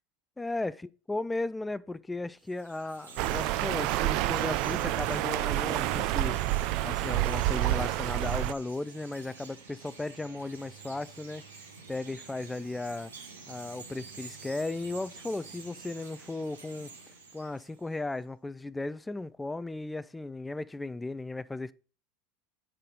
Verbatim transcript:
É, ficou mesmo, né? Porque acho que a, igual você falou, acho que a esposa adulta acaba ganhando meio que, assim, alguma coisa relacionada a valores, né? Mas acaba que o pessoal perde a mão ali mais fácil, né? Pega e faz ali a, a- o preço que eles querem. E igual você falou, se você, né, não for com, com ah, cinco reais, uma coisa de dez você não come e assim, ninguém vai te vender, ninguém vai fazer